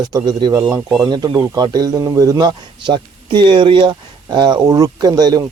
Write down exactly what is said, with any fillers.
സ്ഥഗതിരി വെള്ളം കുറഞ്ഞിട്ടുണ്ട്. ഉൾക്കാട്ടിൽ നിന്നും വരുന്ന ശക്തിയേറിയ ഒഴുക്ക് എന്തായാലും